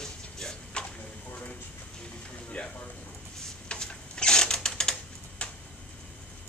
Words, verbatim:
Yeah. And then quarter inch in between the yeah. part.